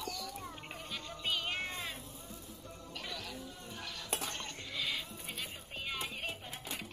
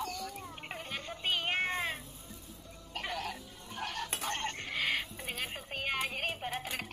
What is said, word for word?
Pendengar setia. Pendengar setia. Jadi ibarat